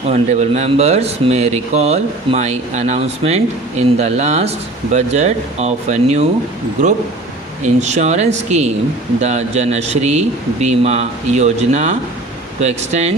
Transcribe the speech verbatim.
Honorable members may recall my announcement in the last budget of a new group insurance scheme, the Janashri Bima Yojana, to extend